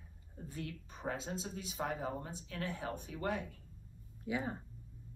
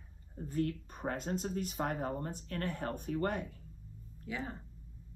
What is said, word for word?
the presence of these five elements in a healthy way. Yeah.